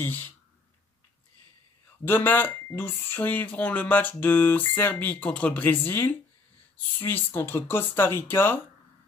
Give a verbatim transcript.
Demain, nous suivrons le match de Serbie contre le Brésil, Suisse contre Costa Rica,